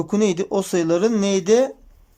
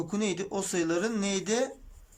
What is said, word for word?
oku neydi? O sayıların neydi?